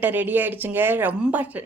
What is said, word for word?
Ready ஆகிடுச்சுங்க. ரொம்ப